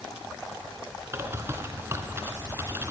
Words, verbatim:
(no speech)